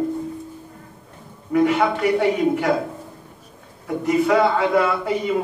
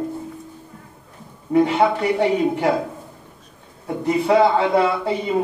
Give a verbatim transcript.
من حق أي إمكان الدفاع على أي